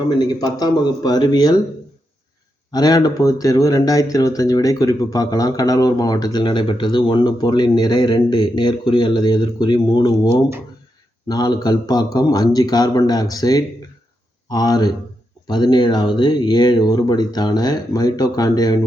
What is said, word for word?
நாம் இன்றைக்கி பத்தாம் வகுப்பு அறிவியல் அரையாண்டு பொதுத் தேர்வு ரெண்டாயிரத்தி இருபத்தஞ்சு விடை குறிப்பு பார்க்கலாம். கடலூர் மாவட்டத்தில் நடைபெற்றது. ஒன்று பொருளின் நிறை, ரெண்டு நேர்குறி அல்லது எதிர்குறி, மூணு ஓம், நாலு கல்பாக்கம், அஞ்சு கார்பன் டை ஆக்சைடு, ஆறு பதினேழாவது, ஏழு ஒருபடித்தான மைட்டோகாண்ட்ரியாவின்